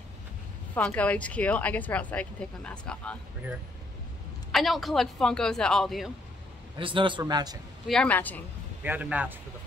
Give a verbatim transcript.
Funko H Q. I guess we're outside. I can take my mask off, huh? We're here. I don't collect Funkos at all, do you? I just noticed we're matching. We are matching. We had to match for the